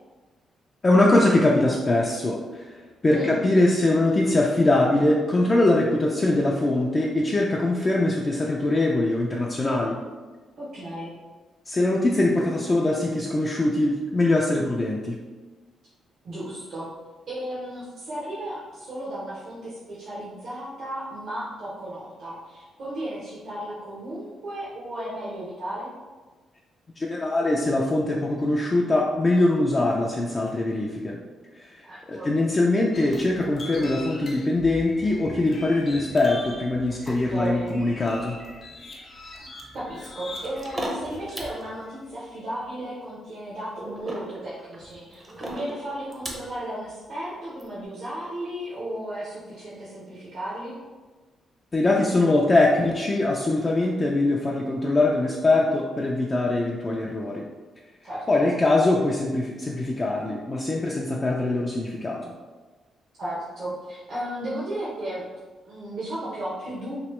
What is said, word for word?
È una cosa che capita spesso. Per Mh. capire se una notizia è affidabile, controlla la reputazione della fonte e cerca conferme su testate autorevoli o internazionali. Okay. Se la notizia è riportata solo da siti sconosciuti, meglio essere prudenti. Giusto. Ehm, se arriva solo da una fonte specializzata ma poco nota, conviene citarla comunque o è meglio evitare? In generale, se la fonte è poco conosciuta, meglio non usarla senza altre verifiche. Eh, Ecco. Tendenzialmente cerca conferme da fonti indipendenti o chiedi il parere di un esperto prima di inserirla in un comunicato. Capisco. Ehm, se invece una notizia affidabile contiene dati molto tecnici, conviene farli controllare da un esperto prima di usarli o è sufficiente semplificarli? Se i dati sono tecnici, assolutamente è meglio farli controllare da un esperto per evitare eventuali errori. Poi Certo. nel caso puoi semplif- semplificarli, ma sempre senza perdere il loro significato. Certo. Ehm, devo dire che, mhmm, diciamo che ho più dubbi